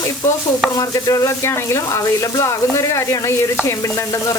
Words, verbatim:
ഇപ്പോൾ സൂപ്പർ മാർക്കറ്റുകളിലൊക്കെ ആണെങ്കിലും അവൈലബിൾ ആകുന്ന ഒരു കാര്യമാണ് ഈ ഒരു ചേമ്പിൻ തണ്ട് എന്ന് പറയുന്നത്.